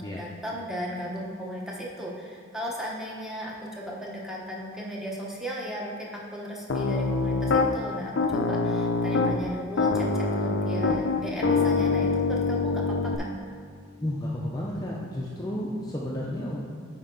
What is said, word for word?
datang dan gabung ke komunitas itu. Kalau seandainya aku coba pendekatan mungkin media sosial ya, mungkin akun resmi dari komunitas itu, nah aku coba tanya-tanya dulu, chat-chat dulu via D M misalnya, nah itu menurut kamu nggak apa-apa, Kak? Oh, nggak apa-apa banget, Kak. Justru sebenarnya